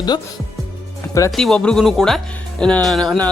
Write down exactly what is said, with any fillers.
ಪ್ರತಿ ಒಬ್ರಿಗೂ ಕೂಡ